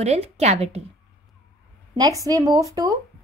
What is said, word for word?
oral cavity. Next we move to